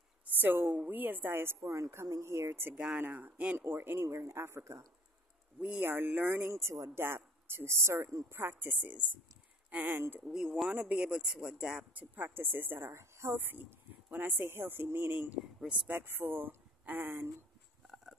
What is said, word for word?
So we as diasporan coming here to Ghana and or anywhere in Africa, we are learning to adapt to certain practices. And we want to be able to adapt to practices that are healthy. When I say healthy, meaning respectful and uh,